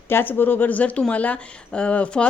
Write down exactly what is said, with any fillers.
त्याचबरोबर जर तुम्हाला फॉर